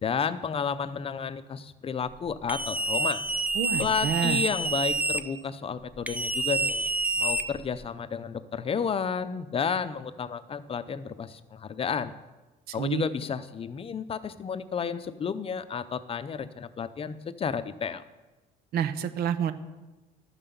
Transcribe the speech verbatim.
dan pengalaman menangani kasus perilaku atau trauma. Pelatih Wadah. yang baik terbuka soal metodenya juga nih, mau kerja sama dengan dokter hewan, dan mengutamakan pelatihan berbasis penghargaan. Kamu juga Sip. bisa sih minta testimoni klien sebelumnya atau tanya rencana pelatihan secara detail. Nah, setelah mulai